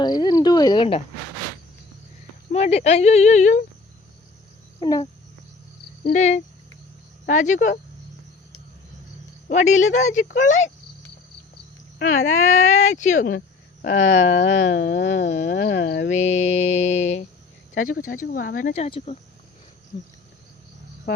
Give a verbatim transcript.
ഇതെന്തോ ഇത് കണ്ട മടി. അയ്യോ അയ്യോ അയ്യോ കണ്ട എന്തേ താജിക്കോ വടിയിൽ താജിക്കോളെ. ആ താച്ചി അങ്ങ് വേ ചാച്ചിക്കോ ചാച്ചിക്കോ വാവനെ ചാച്ചിക്കോ.